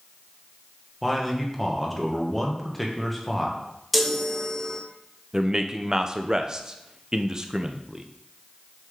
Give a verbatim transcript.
Finally, he paused over one particular spot. They're making mass arrests indiscriminately.